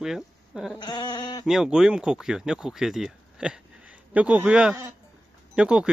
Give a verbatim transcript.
뭐야? 아, 니가 고임 코크요, 내 코크요, 디요. 내 코크야, 내 코크.